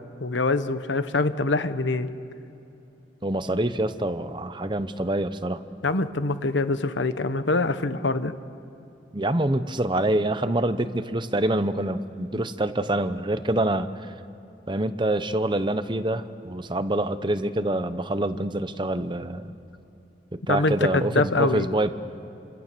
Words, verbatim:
وجواز ومش عارف مش عارف انت ملاحق منين. ومصاريف يا اسطى، حاجه مش طبيعيه بصراحه. يا عم انت امك كده كده تصرف عليك يا عم، كلنا عارفين الحوار ده. يا عم امي بتصرف عليا يعني، اخر مره ادتني فلوس تقريبا لما كنا في دروس ثالثه ثانوي، غير كده انا فاهم انت الشغل اللي انا فيه ده، وساعات بلقط رزقي كده، بخلص بنزل اشتغل آه، في يا بتاع عم انت كده، كداب اوفيس اوفيس قوي. بوي.